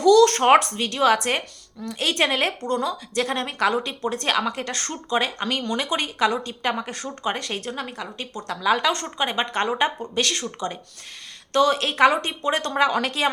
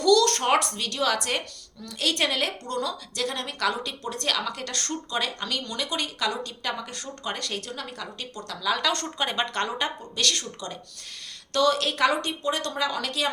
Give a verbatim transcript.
বহু shorts video আছে এই চ্যানেলে পুরনো, যেখানে আমি কালো টিপ পরেছি, আমাকে এটা শ্যুট করে, আমি মনে করি কালো টিপটা আমাকে শ্যুট করে, সেই জন্য আমি কালো টিপ পরতাম। লালটাও শ্যুট করে বাট কালোটা বেশি শ্যুট করে। তো এই কালো টিপ পরে তোমরা অনেকেই